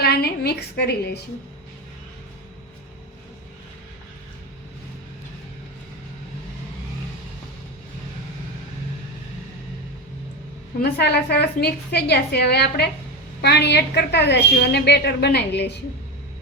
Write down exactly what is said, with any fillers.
આને મિક્સ કરી લઈશું. મસાલા સરસ મિક્સ થઈ ગયા છે. હવે આપણે પાણી એડ કરતા જઈશું અને બેટર બનાવી લઈશું.